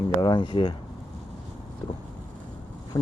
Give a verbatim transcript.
열한 시에 또